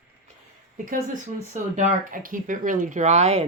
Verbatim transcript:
Because this one's so dark, I keep it really dry and